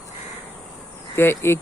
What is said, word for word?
त्या एक